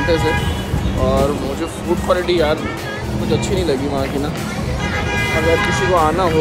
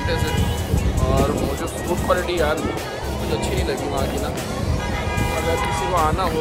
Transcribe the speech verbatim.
से। और मुझे फूड क्वालिटी यार कुछ अच्छी नहीं लगी वहाँ की ना। अगर किसी को आना हो